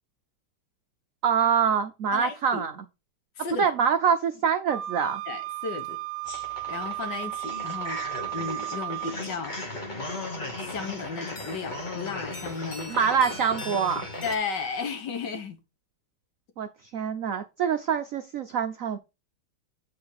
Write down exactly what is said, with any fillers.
啊，麻辣放在一起，烫啊，啊不对，四个字，麻辣烫是三个字啊。对，四个字，然后放在一起，然后嗯，用比较香的那种料，辣香的那种麻辣香锅啊。对，我天呐，这个算是四川菜